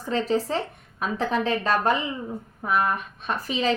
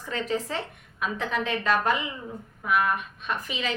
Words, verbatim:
subscribe చేస్తే అంతకంటే double feel